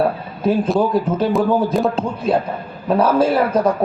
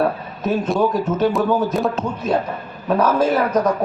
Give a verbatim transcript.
तीन लोगों के झूठे मुकदमों में जेल में ठूस दिया था। मैं नाम नहीं लेना चाहता।